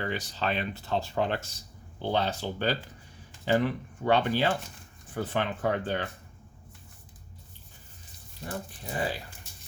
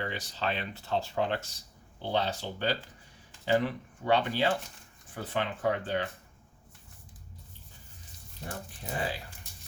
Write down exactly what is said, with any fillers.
various high-end Topps products will last a little bit. And Robin Yount for the final card there. Okay.